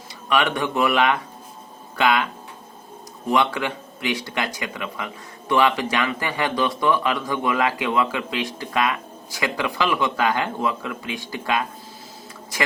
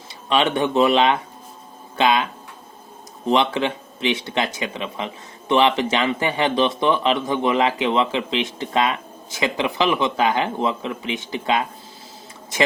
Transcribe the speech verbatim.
अर्धगोला का वक्र पृष्ठ का क्षेत्रफल। तो आप जानते हैं दोस्तों, अर्धगोला के वक्र पृष्ठ का क्षेत्रफल होता है, वक्र पृष्ठ का